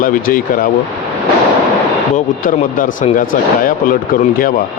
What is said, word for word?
विजयी करावं व उत्तर मतदारसंघाचा कायापालट करून घ्यावा